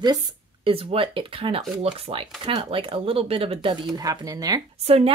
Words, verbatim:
this is what it kind of looks like. Kind of like a little bit of a W happening there. So now